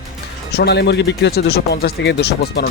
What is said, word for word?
সোনালী মুরগি বিক্রি হচ্ছে দুশো পঞ্চাশ থেকে দুশো পঁচপান্ন